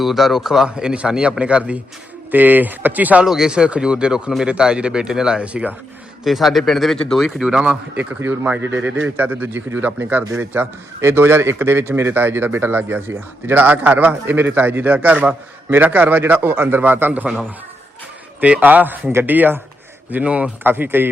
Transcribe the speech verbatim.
ਖਜੂਰ ਦਾ ਰੁੱਖ ਵਾ, ਇਹ ਨਿਸ਼ਾਨੀ ਆਪਣੇ ਘਰ ਦੀ। ਤੇ ਪੱਚੀ ਸਾਲ ਹੋ ਗਏ ਇਸ ਖਜੂਰ ਦੇ ਰੁੱਖ ਨੂੰ ਮੇਰੇ ਤਾਏ ਜੀ ਦੇ ਬੇਟੇ ਨੇ ਲਾਇਆ ਸੀਗਾ। ਤੇ ਸਾਡੇ ਪਿੰਡ ਦੇ ਵਿੱਚ ਦੋ ਹੀ ਖਜੂਰਾਂ ਵਾ, ਇੱਕ ਖਜੂਰ ਮਾਈ ਦੇ ਡੇਰੇ ਦੇ ਵਿੱਚ ਆ ਤੇ ਦੂਜੀ ਖਜੂਰ ਆਪਣੇ ਘਰ ਦੇ ਵਿੱਚ ਆ। ਇਹ ਦੋ ਹਜ਼ਾਰ ਇੱਕ ਦੇ ਵਿੱਚ ਮੇਰੇ ਤਾਏ ਜੀ ਦਾ ਬੇਟਾ ਲੱਗ ਗਿਆ ਸੀਗਾ। ਤੇ ਜਿਹੜਾ ਆਹ ਘਰ ਵਾ ਇਹ ਮੇਰੇ ਤਾਏ ਜੀ ਦਾ ਘਰ ਵਾ। ਮੇਰਾ ਘਰ ਵਾ ਜਿਹੜਾ ਉਹ ਅੰਦਰ ਬਾਹਰ ਤੁਹਾਨੂੰ ਦਿਖਾਉਣਾ ਵਾ। ਤੇ ਆਹ ਗੱਡੀ ਆ ਜਿਹਨੂੰ ਕਾਫੀ ਕਈ